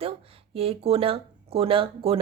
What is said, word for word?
तो ये कोना कोना कोना